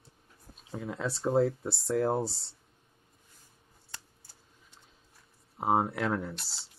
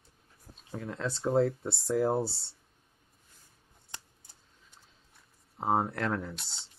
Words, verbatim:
We're going to escalate the sales on Eminence.